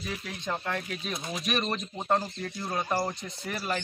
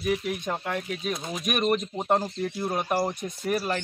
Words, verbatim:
જે કહી શકાય કે જે રોજે રોજ પોતાનું પેટીયું રળતા હોય છે, શેર લાઈન